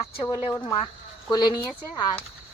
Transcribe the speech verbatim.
আচ্ছা বলে ওর মা কোলে নিয়েছে আর